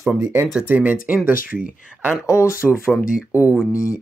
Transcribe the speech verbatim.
from the entertainment industry and also from the Ooni